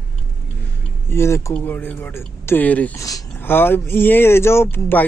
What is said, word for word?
ये देखो गाड़ी गाड़ी तेरी। हाँ ये जो बाइक